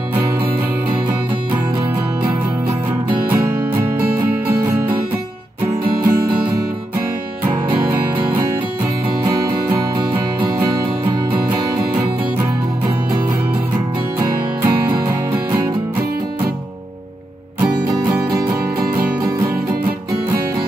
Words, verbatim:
(no speech)